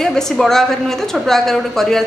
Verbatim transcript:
बेसी बड़ आकार नुहे तो छोट आकार गोटे कर